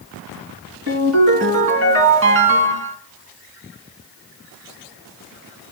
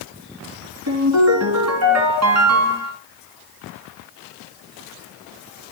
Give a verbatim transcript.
(no speech)